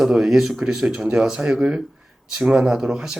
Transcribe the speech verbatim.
예수 그리스도의 존재와 사역을 증언하도록 하셨습니다.